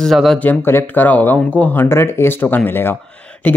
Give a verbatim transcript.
ज़्यादा GeM collect करा होगा उनको हंड्रेड एस टोकन मिलेगा। ठीक